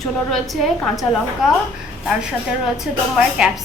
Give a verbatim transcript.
ছোট রয়েছে কাঁচা লঙ্কা, তার সাথে রয়েছে তোমার ক্যাপসিকাম